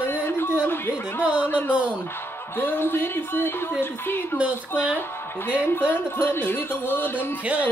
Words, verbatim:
Celebrated all alone. Down fifty, fifty, fifty feet in the square. Again, found the club, the little wooden show.